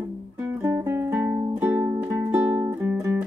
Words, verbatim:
(no speech)